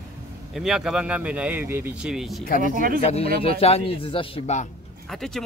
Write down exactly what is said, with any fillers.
emyaka bangambe naye ebyo ebichi bichi kadizo chanyizi za shiba ate